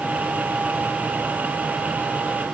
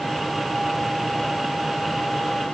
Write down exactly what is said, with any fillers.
(no speech)